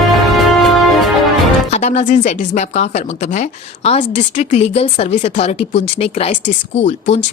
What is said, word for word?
आदाब नाज़रीन, Z news में आपका खैर मकदम है। आज district legal service authority Poonch ने क्राइस्ट स्कूल पुंछ